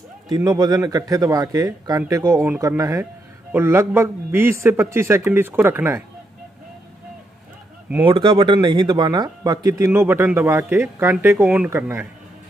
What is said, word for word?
तीनों बटन इकट्ठे दबा के कांटे को ऑन करना है और लगभग बीस से पच्चीस सेकंड इसको रखना है। मोड का बटन नहीं दबाना, बाकी तीनों बटन दबा के कांटे को ऑन करना है।